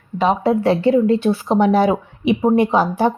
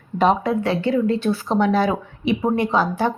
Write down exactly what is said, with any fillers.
Doctor దగ్గరుండి చూసుకోమన్నారు. ఇప్పుడు నీకు అంతా